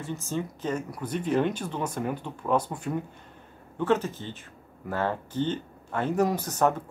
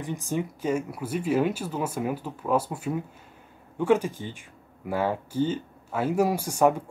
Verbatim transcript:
vinte e cinco, que é inclusive antes do lançamento do próximo filme do Karate Kid, né, que ainda não se sabe